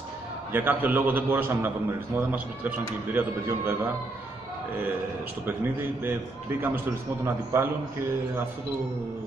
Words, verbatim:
Για κάποιο λόγο δεν μπορούσαμε να βρούμε ρυθμό, δεν μας επιστρέψαν και η εμπειρία των παιδιών βέβαια ε, στο παιχνίδι. Ε, μπήκαμε στο ρυθμό των αντιπάλων και αυτό το